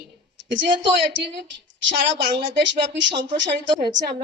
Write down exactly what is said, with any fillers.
যেহেতু এটি সারা বাংলাদেশ ব্যাপী সম্প্রসারিত হয়েছে, আমরা